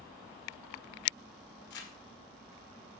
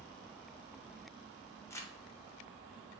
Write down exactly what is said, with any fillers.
(no speech)